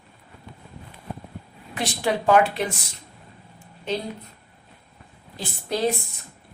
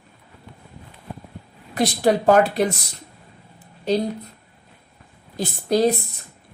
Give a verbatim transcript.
crystal particles in space